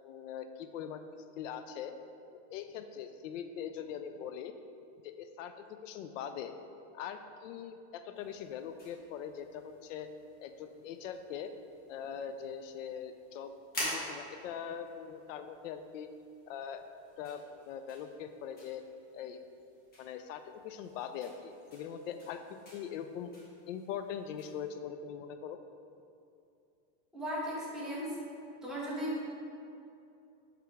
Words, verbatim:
উম, কি পরিমাণ স্কিল আছে। তো এই ক্ষেত্রে সিভিতে যদি আমি বলি যে এই সার্টিফিকেশন বাদে আর কি এতটা বেশি ভ্যালু ক্রিয়েট করে, যেটা হচ্ছে একজন এইচআর কে আহ, যে সে জব দিবে কিনা এটা, উম, তার মধ্যে আর কি আহ, একটা ভ্যালু ক্রিয়েট করে যে এই মানে সার্টিফিকেশন বাদে আর কি সিভির মধ্যে আর কি কি এরকম ইম্পর্টেন্ট জিনিস রয়েছে বলে তুমি মনে করো? Work experience. তোমার যদি